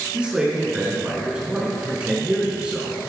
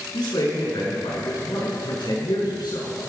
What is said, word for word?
She's like been a best fighter for like for ten years or so.